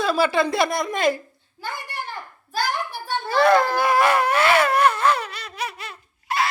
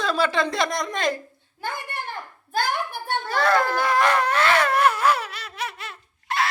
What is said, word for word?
मटण देणार नाही. नाही देणार. जाऊ आता, जाऊ.